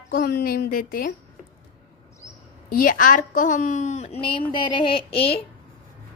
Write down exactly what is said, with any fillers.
को हम नेम देते हैं, ये आर्क को हम नेम दे रहे ए,